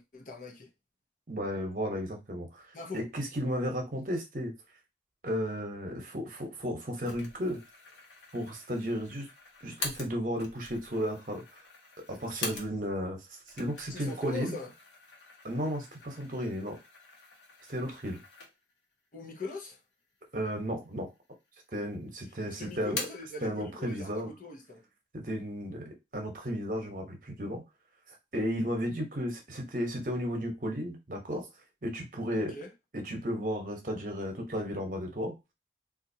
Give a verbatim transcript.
de t'arnaquer. Ouais, voilà, exactement. C'est Et info. qu'est-ce qu'il m'avait raconté? C'était, euh, faut, faut, faut, faut faire une queue pour, c'est-à-dire juste, juste le fait de voir le coucher de soleil à, à partir d'une. euh, et donc C'est c'était une Santorin, colline. ça. Non, non, c'était pas Santorini, non. C'était une autre île. Ou Mykonos? Euh, non, non. C'était, une- c'était, Parce que c'était un, Mykonos, elle, elle c'était est un nom connue pour très les arnaques bizarre. aux touristes, hein. C'était une, un nom très bizarre, je me rappelle plus du nom. Et il m'avait dit que c- c'était, c'était au niveau d'une colline, d'accord? Et tu Ok. pourrais, et tu peux voir, c'est-à-dire euh, toute la ville en bas de toi.